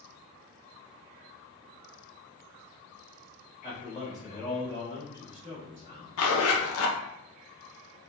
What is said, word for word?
After Livingston had all gone up to the Stones' house.